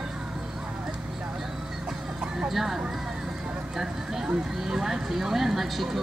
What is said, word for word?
Good job. Got the paint and P A Y T O N like she told